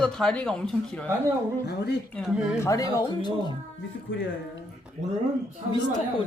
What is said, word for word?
다리가 엄청 길어요. 아니야 오늘 아, 우리 예. 다리가 아, 엄청 미스 코리아야. 오늘은 미스터 코리아.